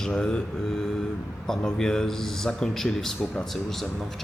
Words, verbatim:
że panowie zakończyli współpracę już ze mną wcześniej.